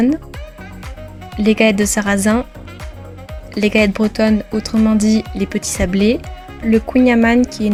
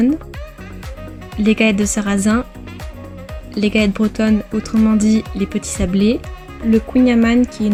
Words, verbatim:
les caillettes de sarrasin, les caillettes bretonnes, autrement dit les petits sablés, le kouign-amann qui est